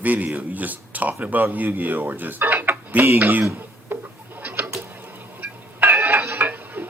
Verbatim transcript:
video. You just talking about Yu-Gi-Oh or just being you.